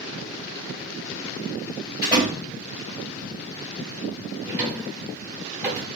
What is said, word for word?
(no speech)